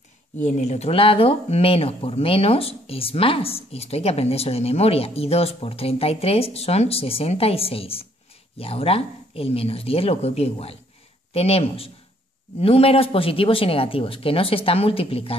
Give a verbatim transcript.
Y en el otro lado, menos por menos es más. Esto hay que aprenderlo de memoria. Y dos por treinta y tres son sesenta y seis. Y ahora el menos diez lo copio igual. Tenemos números positivos y negativos que no se están multiplicando.